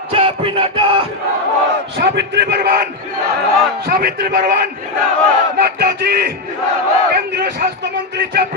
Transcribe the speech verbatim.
JP Nadda, Savitri Barman, Savitri Barman, Naddaji, কেন্দ্রীয় স্বাস্থ্যমন্ত্রী